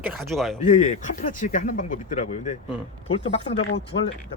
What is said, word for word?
가져가요. 예예. 칸프라치 이렇게 하는 방법 있더라고요. 근데 응. 볼트 막상 저거 구할